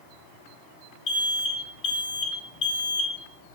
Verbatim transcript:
(no speech)